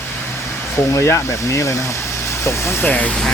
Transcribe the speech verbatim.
คงระยะแบบนี้เลยนะครับตกตั้งแต่เช้า